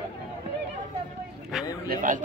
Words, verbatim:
Le falta